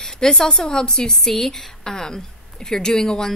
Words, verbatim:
This also helps you see um, if you're doing a one